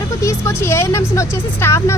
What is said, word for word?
తీసుకొచ్చి ఏఎన్ఎంస్ వచ్చేసి స్టాఫ్